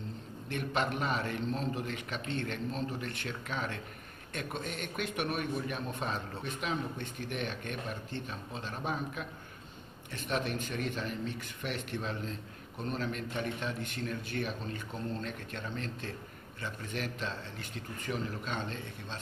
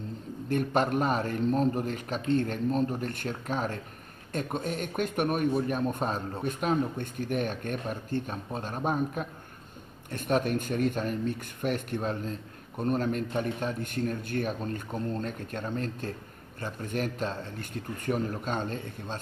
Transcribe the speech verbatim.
del parlare, il mondo del capire, il mondo del cercare. Ecco, e, e questo noi vogliamo farlo. Quest'anno quest'idea, che è partita un po' dalla banca, è stata inserita nel Mix Festival con una mentalità di sinergia con il comune, che chiaramente rappresenta l'istituzione locale e che va